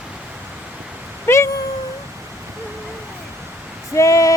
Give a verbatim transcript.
Bing! J